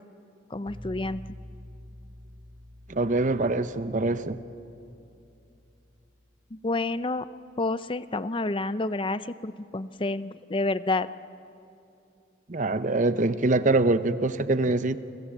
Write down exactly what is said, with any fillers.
como estudiante. Ok, me parece, me parece. Bueno, José, estamos hablando. Gracias por tus consejos, de verdad. Dale, dale, tranquila, Caro, cualquier cosa que necesites.